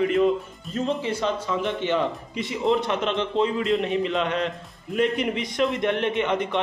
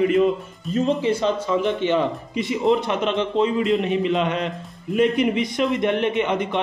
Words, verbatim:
Video युवक के साथ साझा किया। किसी और छात्रा का कोई वीडियो नहीं मिला है, लेकिन विश्वविद्यालय के अधिकारी